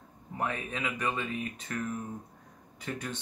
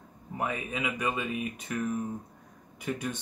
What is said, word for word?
my inability to to do